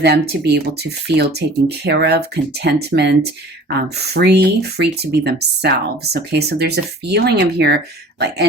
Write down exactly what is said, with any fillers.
them to be able to feel taken care of, contentment, um, free, free to be themselves. Okay, so there's a feeling of here, like, and